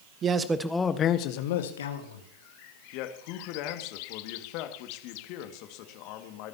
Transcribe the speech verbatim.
Yes, but to all appearances, a most gallant one. Yet who could answer for the effect which the appearance of such an army might